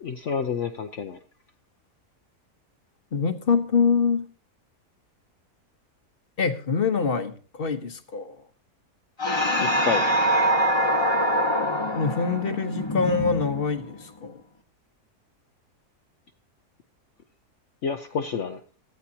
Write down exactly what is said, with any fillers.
いそれは全然関係ない。踏み方。え、踏むのはいっかいですか？いっかい。踏んでる時間は長いですか？いや、少しだね。